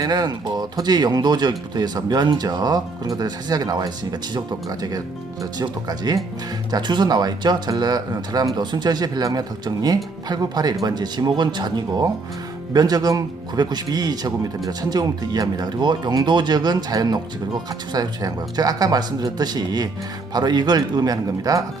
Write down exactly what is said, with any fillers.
에는 뭐 토지 용도 지역부터 해서 면적 그런 것들이 자세하게 나와 있으니까 지적도까지 지적도까지 자 주소 나와 있죠. 전라, 전라남도 순천시 별량면 덕정리 팔구팔의 일 번지 지목은 전이고 면적은 구백구십이 제곱미터입니다. 천 제곱미터 이하입니다. 그리고 용도 지역은 자연녹지 그리고 가축사육 제한구역. 제가 아까 말씀드렸듯이 바로 이걸 의미하는 겁니다.